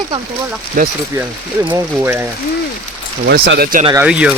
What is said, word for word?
દસ રૂપિયા મોંઘું હોય અહીંયા. વરસાદ અચાનક આવી ગયો.